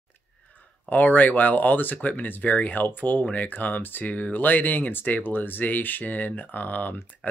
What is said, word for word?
All right, while all this equipment is very helpful when it comes to lighting and stabilization, um,